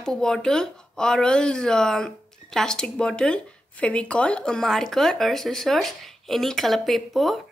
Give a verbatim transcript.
shampoo bottle, Oral's uh, plastic bottle, Fevicol, a marker or scissors, any color paper,